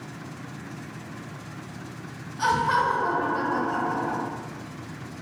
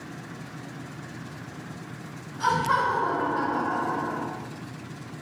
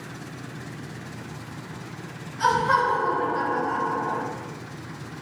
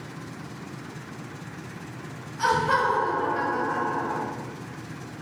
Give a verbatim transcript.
(no speech)